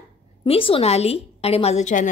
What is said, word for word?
मी सोनाली आणि माझं चॅनल